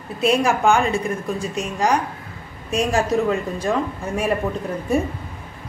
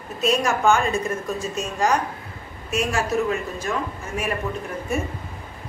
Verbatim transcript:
தேங்காய் பால் எடுக்கிறது கொஞ்சம், தேங்காய் தேங்காய் துருவல் கொஞ்சம் அது மேலே போட்டுக்கிறதுக்கு.